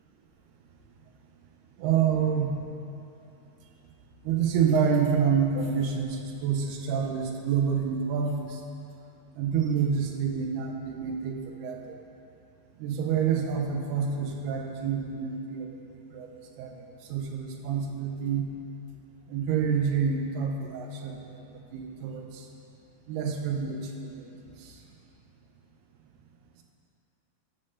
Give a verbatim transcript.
Uh, with this entire economic conditions exposes travelers to global inequalities and privileges they may not they may take for granted. This awareness often fosters gratitude, humility, and a deeper understanding of social responsibility, encouraging thoughtful action and empathy towards less privileged communities.